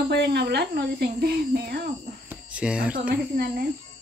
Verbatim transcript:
No pueden hablar, no dicen meow. Cierto. No son medicinales.